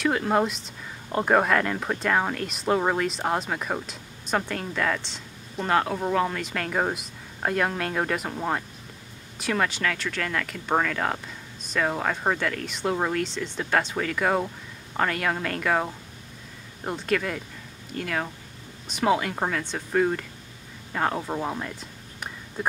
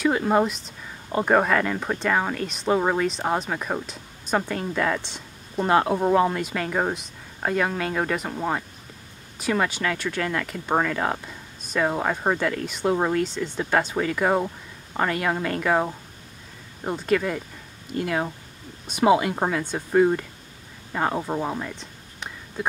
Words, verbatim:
two at most, I'll go ahead and put down a slow release Osmocote, something that will not overwhelm these mangoes. A young mango doesn't want too much nitrogen that could burn it up. So I've heard that a slow release is the best way to go on a young mango. It'll give it, you know, small increments of food, not overwhelm it.